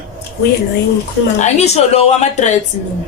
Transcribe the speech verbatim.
uyena yingikhuluma ngisho lo wama dreads mina